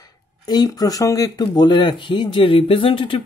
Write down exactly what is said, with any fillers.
এই প্রসঙ্গে একটু বলে রাখি যে রিপ্রেজেন্টেটিভ